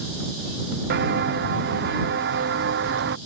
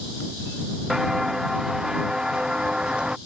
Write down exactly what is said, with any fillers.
(no speech)